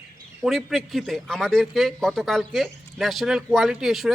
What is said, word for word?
পরিপ্রেক্ষিতে আমাদেরকে গতকালকে ন্যাশনাল কোয়ালিটি এসুরেন্স